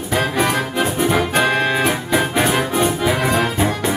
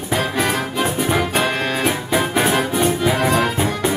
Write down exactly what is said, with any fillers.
(no speech)